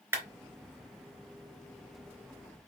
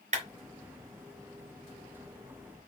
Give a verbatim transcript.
(no speech)